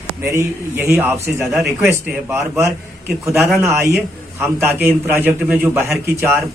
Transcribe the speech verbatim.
मेरी यही आपसे ज्यादा रिक्वेस्ट है बार बार कि खुदारा ना आइए हम, ताकि इन प्रोजेक्ट में जो बाहर की चार